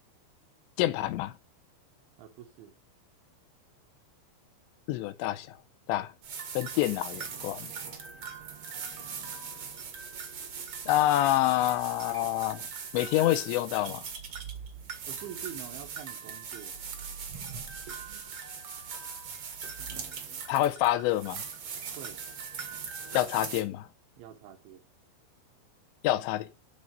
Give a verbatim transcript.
键盘吗？啊，不是。适合大小大，跟电脑有关。那每天会使用到吗？不一定哦，要看你工作。它会发热吗？会。要插电吗？要插电。要插电。